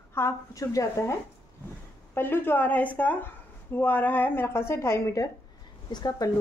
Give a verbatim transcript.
Half छुप जाता है। पल्लू जो आ रहा है इसका वो आ रहा है मेरे ख्याल से ढाई मीटर इसका पल्लू